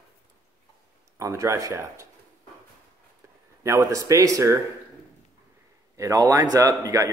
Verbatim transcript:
on the drive shaft. Now with the spacer, it all lines up. You got your